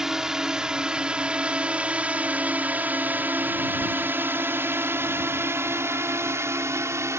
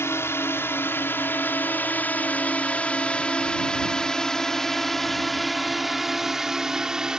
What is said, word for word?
(no speech)